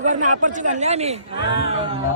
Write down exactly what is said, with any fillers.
अपरची झाली आम्ही.